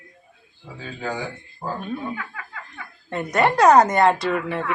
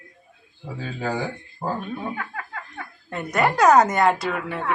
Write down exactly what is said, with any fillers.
എന്താ നീ ആട്ടി വിടുന്നത്?